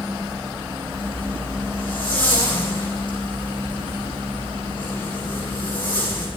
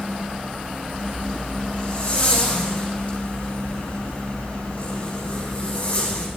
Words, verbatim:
(no speech)